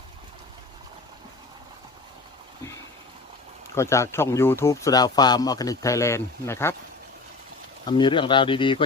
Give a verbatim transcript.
ก็จากช่อง ยูทูบ สดาฟาร์มออร์แกนิกไทยแลนด์นะครับมีเรื่องราวดีๆก็